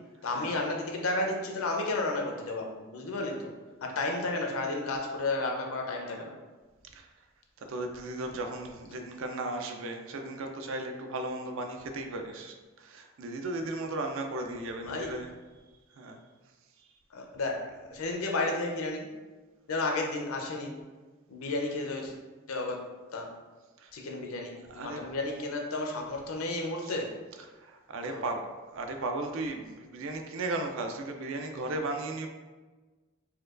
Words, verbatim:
তা আমি রান্না দিদিকে টাকা দিচ্ছি, তাহলে আমি কেন রান্না করতে যাবো? বুঝতে পারলি তো? আর টাইম থাকে না, সারাদিন কাজ করে রান্না করা টাইম থাকে না। তা তোদের দিদি তোর যখন যেদিনকার না আসবে সেদিনকার তো চাইলে একটু ভালো মন্দ বানিয়ে খেতেই পারিস। দিদি তো দিদির মতো রান্না করে দিয়ে যাবে। হ্যাঁ দেখ, সেদিন যে বাইরে থেকে কিনে নি, যেমন আগের দিন আসেনি, বিরিয়ানি খেতে হয়েছে, চিকেন বিরিয়ানি। বিরিয়ানি কেনার তো আমার সামর্থ্য নেই এই মুহূর্তে। আরে পাগল, আরে পাগল তুই বিরিয়ানি কিনে কেন খাস? তুই তো বিরিয়ানি ঘরে বানিয়ে নি